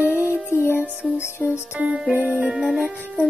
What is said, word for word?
Dia sucios tu venana